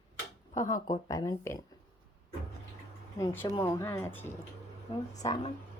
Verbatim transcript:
พอเขากดไปมันเป็นหนึ่งชั่วโมงห้านาทีสร้างมัน